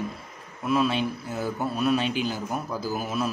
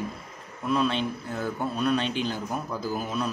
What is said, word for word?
ஒன்று நைன் இருக்கும், ஒன்று நைன்டீனில் இருக்கும் பார்த்துக்கோங்க. ஒன்று